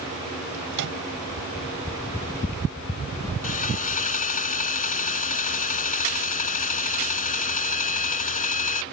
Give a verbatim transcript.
(no speech)